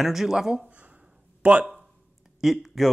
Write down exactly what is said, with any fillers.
energy level, but it goes